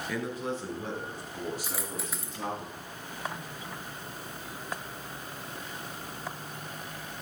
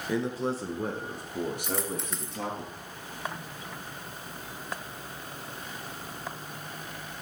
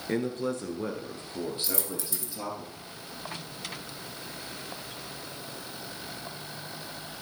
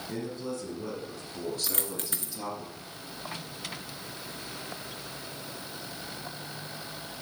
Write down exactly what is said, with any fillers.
In the pleasant weather, of course, I went to the top of it.